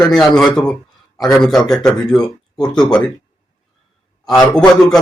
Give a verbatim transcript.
নিয়ে আমি হয়তো আগামীকালকে একটা ভিডিও করতেও পারি। আর ওবায়দুল